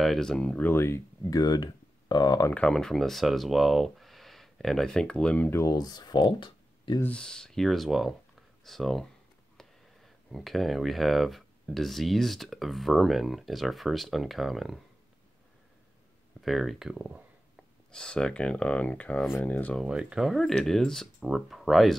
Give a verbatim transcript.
is a really good uh, uncommon from this set as well. And I think Lim-Dûl's Vault is here as well. So, okay, we have Diseased Vermin is our first uncommon. Very cool. Second uncommon is a white card. It is Reprisal.